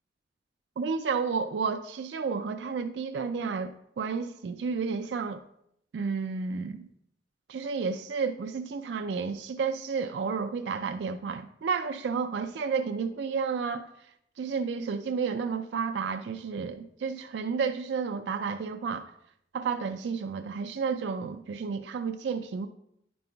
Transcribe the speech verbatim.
我跟你讲，我我其实我和他的第一段恋爱关系就有点像，嗯，就是也是不是经常联系，但是偶尔会打打电话。那个时候和现在肯定不一样啊，就是没有手机没有那么发达，就是就纯的就是那种打打电话、发发短信什么的，还是那种就是你看不见屏幕。